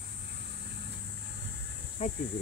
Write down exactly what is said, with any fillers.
入ってくる。